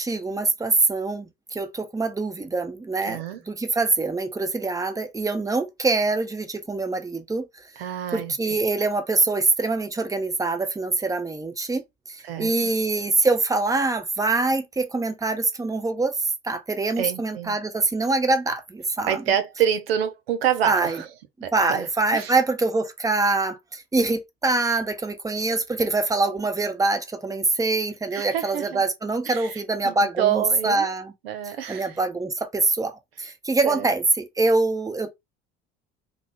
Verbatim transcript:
Digo uma situação que eu tô com uma dúvida, né, Tá. do que fazer, uma encruzilhada e eu não quero dividir com o meu marido, Ai. porque ele é uma pessoa extremamente organizada financeiramente, Certo. e se eu falar, vai ter comentários que eu não vou gostar, teremos Entendi. comentários, assim, não agradáveis, Vai ter sabe. atrito no com o casal. Vai, Né, vai, certo. vai, vai porque eu vou ficar irritada, que eu me conheço, porque ele vai falar alguma verdade que eu também sei, entendeu, e aquelas verdades que eu não quero ouvir da minha bagunça Dói. É. da minha bagunça pessoal. Que que Certo. acontece, eu eu